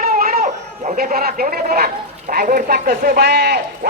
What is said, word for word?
एवढ्या जोरात एवढ्या जोरात ड्रायव्हरचा कसं बाय